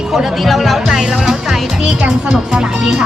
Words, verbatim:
คนดนตรีเราเล้าใจเราเล้าใจที่กันสนุกสนานดีค่ะ